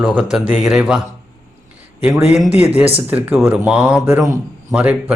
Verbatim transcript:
லோகத்தந்தை இறைவா, எங்களுடைய இந்திய தேசத்திற்கு ஒரு மாபெரும் மறைப்ப